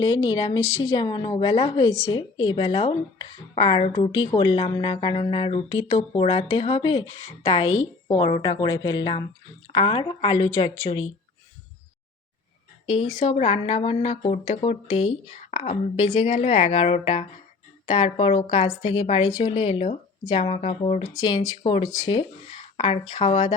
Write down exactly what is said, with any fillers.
নিরামিষই যেমন ওবেলা হয়েছে, এবেলাও আর রুটি করলাম না, কারণ না রুটি তো পোড়াতে হবে, তাই পরোটা করে ফেললাম আর আলু চচ্চড়ি। এই সব রান্নাবান্না করতে করতেই বেজে গেল এগারোটা। তারপর ও কাজ থেকে বাড়ি চলে এলো, জামা কাপড় চেঞ্জ করছে আর খাওয়া দাওয়া